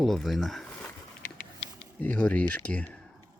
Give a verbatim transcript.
половина. І горішки.